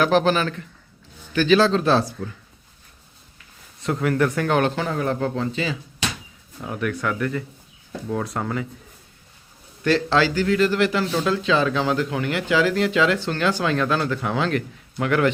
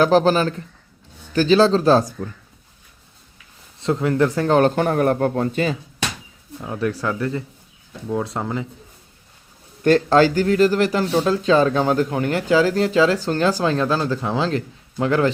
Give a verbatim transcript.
ਬਾਬਾ ਨਾਨਕ ਤੇ ਜ਼ਿਲ੍ਹਾ ਗੁਰਦਾਸਪੁਰ। ਸੁਖਵਿੰਦਰ ਸਿੰਘ ਔਲਖ ਹੋਣਾ ਕੋਲ ਆਪਾਂ ਪਹੁੰਚੇ ਆ। ਆਹ ਦੇਖ ਸਕਦੇ ਜੇ ਬੋਰਡ ਸਾਹਮਣੇ। ਤੇ ਅੱਜ ਦੀ ਵੀਡੀਓ ਦੇ ਵਿੱਚ ਤੁਹਾਨੂੰ ਟੋਟਲ ਚਾਰ ਗਾਵਾਂ ਦਿਖਾਉਣੀਆਂ। ਚਾਰੇ ਦੀਆਂ ਚਾਰੇ ਸੂਈਆਂ ਸਵਾਈਆਂ ਤੁਹਾਨੂੰ ਦਿਖਾਵਾਂਗੇ, ਮਗਰ